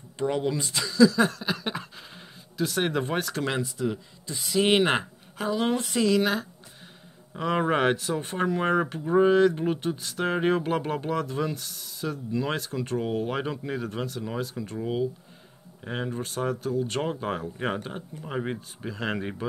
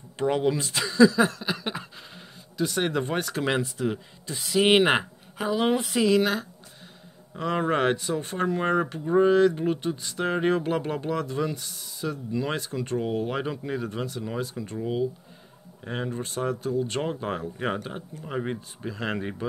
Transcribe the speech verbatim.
problems to, to say the voice commands to, to Cena. Hello, Cena. Alright, so firmware upgrade, Bluetooth stereo, blah blah blah, advanced noise control. I don't need advanced noise control. And versatile jog dial. Yeah, that might be handy, but